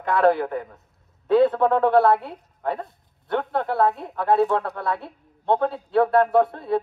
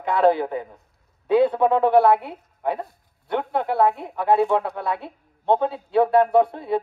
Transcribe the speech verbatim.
काँडो यो त हेर्नुहोस्, देश बनाउनको लागि होइन, जुट्नको लागि, अगाडि बढ्नको लागि म पनि योगदान गर्छु। यो